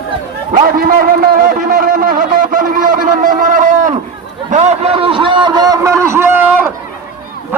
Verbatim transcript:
লাঠিমার রান্না লাঠিমার রান্না হাতে তালি দিয়ে অভিনন্দন জানাবেন।